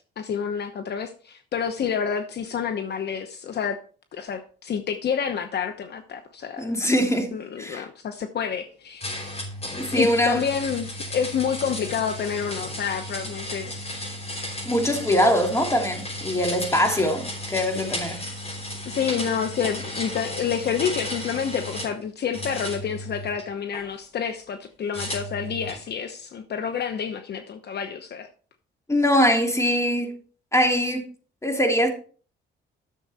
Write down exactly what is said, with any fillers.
así una que otra vez. Pero sí, la verdad, sí son animales, o sea, o sea, si te quieren matar, te matan, o sea, sí. no, o sea, se puede. Sí, y una... también es muy complicado tener uno, o sea, probablemente... Muchos cuidados, ¿no? También, y el espacio que debes de tener. Sí, no, sí, el ejercicio simplemente, porque, o sea, si el perro lo tienes que sacar a caminar unos tres, cuatro kilómetros al día, si es un perro grande, imagínate un caballo, o sea... No, ahí sí, ahí sería